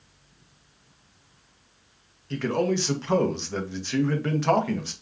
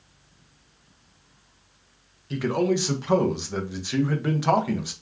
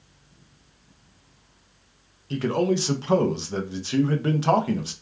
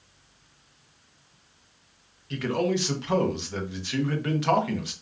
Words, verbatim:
He could only suppose that the two had been talking of